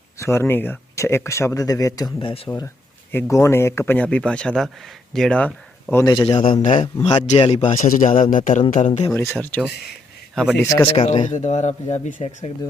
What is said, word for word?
ਸੁਰ ਨਹੀਂ ਗਾ, ਇੱਕ ਸ਼ਬਦ ਦੇ ਵਿੱਚ ਹੁੰਦਾ ਸੁਰ। ਇਹ ਗੁਣ ਹੈ ਇੱਕ ਪੰਜਾਬੀ ਭਾਸ਼ਾ ਦਾ, ਜਿਹੜਾ ਉਹਦੇ 'ਚ ਜ਼ਿਆਦਾ ਹੁੰਦਾ ਹੈ, ਮਾਝੇ ਵਾਲੀ ਭਾਸ਼ਾ 'ਚ ਜ਼ਿਆਦਾ ਹੁੰਦਾ, ਤਰਨ ਤਾਰਨ ਤੇ ਅੰਮ੍ਰਿਤਸਰ 'ਚੋਂ। ਆਪਾਂ ਡਿਸਕਸ ਕਰ ਰਹੇ ਹਾਂ। ਦੁਬਾਰਾ ਪੰਜਾਬੀ ਸਿੱਖ ਸਕਦੇ ਹੋ।